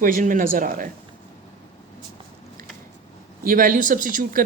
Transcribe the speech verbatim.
Equation में नज़र आ रहा है। ये वैल्यू सब्स्टिट्यूट कर